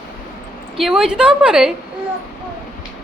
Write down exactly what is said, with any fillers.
কি বলছি তো পরে